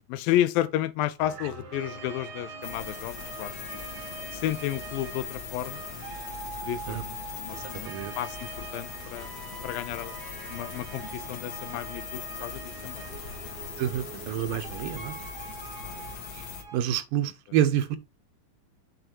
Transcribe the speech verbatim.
Mas seria certamente mais fácil reter os jogadores das camadas jovens, que eu acho que sentem o clube de outra forma. Podia ser um, uma- um Exatamente. passo importante para, para ganhar a- uma, uma competição dessa magnitude por causa disso também. Uhum. Então é uma mais-valia, não é? Mas os clubes portugueses, infel